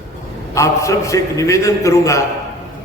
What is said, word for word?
आप सबसे एक निवेदन करूंगा